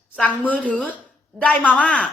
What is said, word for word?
สั่งมือถือได้มาม่า